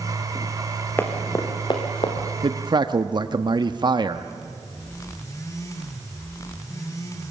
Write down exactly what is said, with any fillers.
It crackled like a mighty fire.